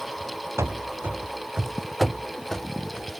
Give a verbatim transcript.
(no speech)